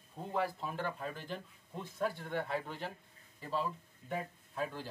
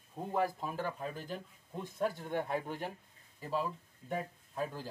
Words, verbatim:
Who was founder of hydrogen? Who searched the hydrogen? About that hydrogen.